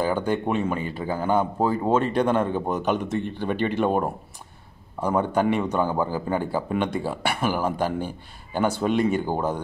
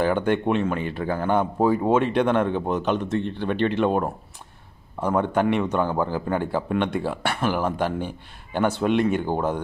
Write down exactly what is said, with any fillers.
இடத்தையே கூலிங் பண்ணிக்கிட்டு இருக்காங்க. ஏன்னா போயிட்டு ஓடிக்கிட்டே தானே இருக்க போகுது, கழுத்து தூக்கிட்டு வெட்டி வெட்டியில் ஓடும். அது மாதிரி தண்ணி ஊற்றுறாங்க பாருங்கள், பின்னாடி க பின்னத்துக்கெல்லாம் தண்ணி. ஏன்னா ஸ்வெல்லிங் இருக்கக்கூடாது.